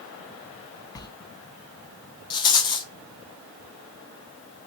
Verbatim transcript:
(no speech)